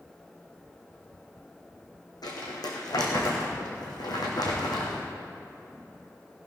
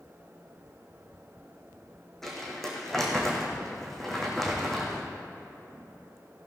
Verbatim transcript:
(no speech)